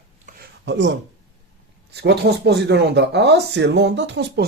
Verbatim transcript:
Alors, c'est quoi transposer de lambda? Ah, c'est lambda transposé.